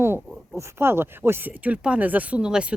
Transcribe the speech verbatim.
Впало. Ось тюльпани засунула сюди.